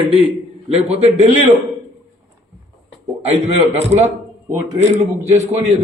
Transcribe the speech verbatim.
లేకపోతే ఢిల్లీలో ఐదు వేల డబ్బుల ఓ ట్రైన్లు బుక్ చేసుకొని